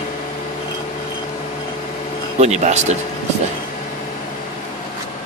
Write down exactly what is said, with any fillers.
Run, you bastard.